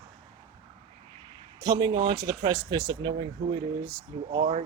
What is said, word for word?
coming on to the precipice of knowing who it is you are.